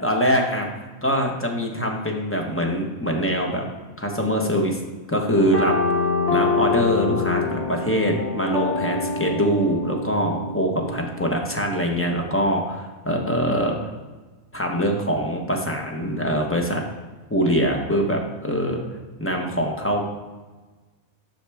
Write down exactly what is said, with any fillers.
ตอนแรกครับก็จะมีทำเป็นแบบเหมือนเหมือนแนวแบบ customer service ก็คือรับรับออเดอร์ลูกค้าจากประเทศมาลงแผนสเกดูแล้วก็โคกับพันโปรดักชันอะไรเงี้ยแล้วก็เอ่อเอ่อทำเรื่องของประสานเอ่อบริษัทอูเรียเพื่อแบบเอ่อนำของเข้า